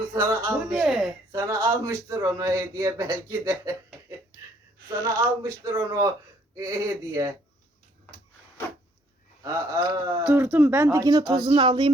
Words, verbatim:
Sana almış, sana almıştır onu hediye belki de. Sana almıştır onu hediye. Aa, durdum ben de aç, yine tozunu aç. Alayım.